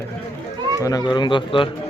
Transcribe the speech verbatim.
Mana görün dostlar.